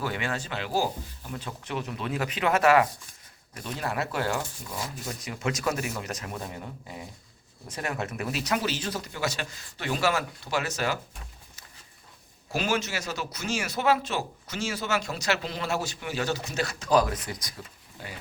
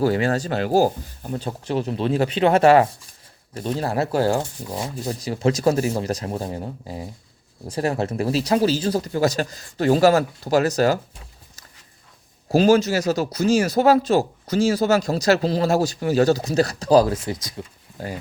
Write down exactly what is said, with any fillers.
외면하지 말고 한번 적극적으로 좀 논의가 필요하다. 논의는 안 할 거예요. 이거 이건 지금 벌칙 건드리는 겁니다. 잘못하면은. 예. 세대 간 갈등되고. 근데 참고로 이준석 대표가 또 용감한 도발을 했어요. 공무원 중에서도 군인, 소방 쪽, 군인, 소방, 경찰 공무원 하고 싶으면 여자도 군대 갔다 와 그랬어요 지금. 예.